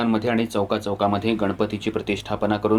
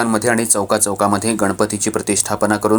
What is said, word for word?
मध्ये आणि चौका चौकामध्ये गणपतीची प्रतिष्ठापना करून